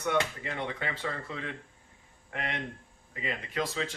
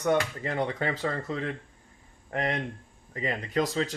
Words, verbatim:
Up again, all the clamps are included, and again the kill switch